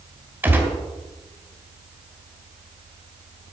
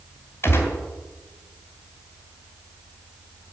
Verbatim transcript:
(no speech)